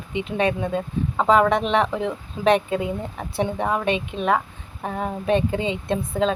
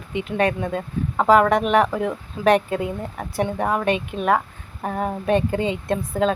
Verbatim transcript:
എത്തിയിട്ടുണ്ടായിരുന്നത്. അപ്പോൾ അവിടെ ഉള്ള ഒരു ബേക്കറിയിൽ നിന്ന് അച്ഛനിത് അവിടേക്കുള്ള ബേക്കറി ഐറ്റംസുകളൊക്കെ